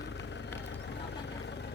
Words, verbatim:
(no speech)